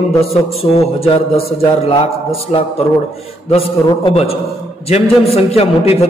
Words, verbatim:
दशक सौ हजार दस हजार लाख दस लाख करोड़ दस करोड़ अबज जेम जेम संख्या मोटी थती